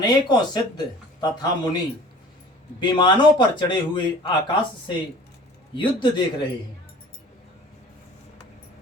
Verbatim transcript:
अनेकों सिद्ध तथा मुनि विमानों पर चढ़े हुए आकाश से युद्ध देख रहे हैं।